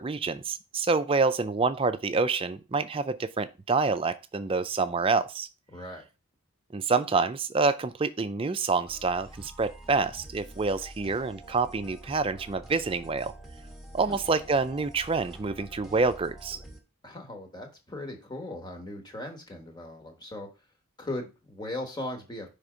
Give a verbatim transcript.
regions, so whales in one part of the ocean might have a different dialect than those somewhere else. Right. And sometimes, a completely new song style can spread fast if whales hear and copy new patterns from a visiting whale, almost like a new trend moving through whale groups. Oh, that's pretty cool how new trends can develop. So, could whale songs be a